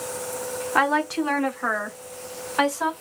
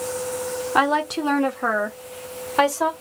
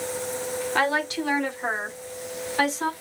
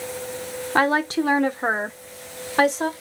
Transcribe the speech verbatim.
I like to learn of her. I saw